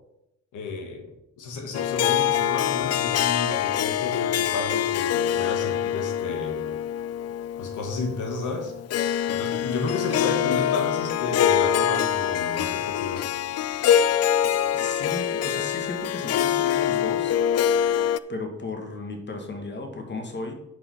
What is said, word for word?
Eh, o sea, se se se vuelve se vuelve como muy inteligente, muy avanzado, que puede hacer, este, pues, cosas intensas, ¿sabes? Entonces, yo creo que se puede entender tal vez, este, de la misma manera como no sé qué opinas. Sí, o sea, sí siento que se puede entender los dos, pero por mi personalidad o por cómo soy